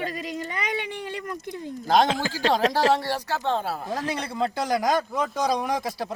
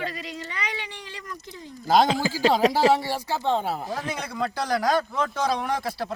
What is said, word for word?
கொடுக்குறீங்களா இல்ல நீங்களே முக்கிடுவீங்க? நாங்க முக்கிட்டோம். ரெண்டாவது அங்க எஸ்காப்பா வராங்க. குழந்தைங்களுக்கு மட்டும் இல்லைன்னா ரோட்டோர உணவு கஷ்டப்படுற